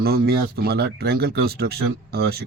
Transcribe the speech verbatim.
मी आज तुम्हाला triangle construction शिक